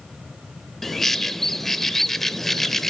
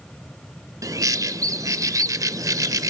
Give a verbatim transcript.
(no speech)